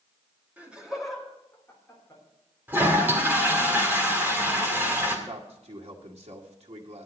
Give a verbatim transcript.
Stopped to help himself to a glass